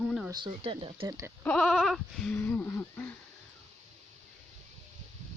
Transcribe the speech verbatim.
Hun er også sød. Den der, den der. Åh!